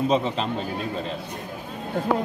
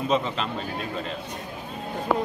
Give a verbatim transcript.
काम मैले नै गरेको छु।